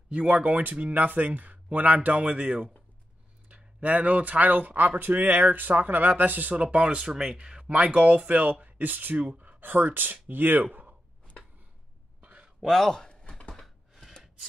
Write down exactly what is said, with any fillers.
You are going to be nothing when I'm done with you. That little title opportunity Eric's talking about, that's just a little bonus for me. My goal, Phil, is to hurt you. Well,